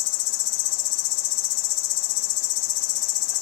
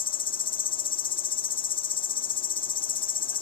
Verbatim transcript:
(no speech)